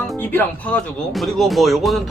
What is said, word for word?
입이랑 파가지고, 그리고 뭐 요거는